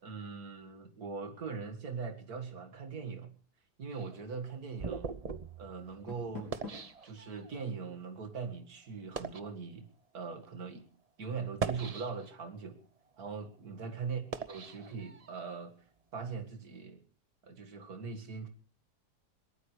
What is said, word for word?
嗯，我个人现在比较喜欢看电影，因为我觉得看电影，呃，能够就是电影能够带你去很多你呃可能永远都接触不到的场景，然后你在看电影的时候，其实可以呃发现自己呃就是和内心